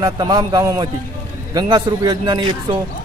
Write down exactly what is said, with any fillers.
તમામ ગામોમાંથી ગંગા સ્વરૂપ યોજનાની એકસો